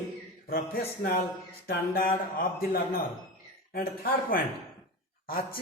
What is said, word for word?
professional standard of the learner. And third point, achieve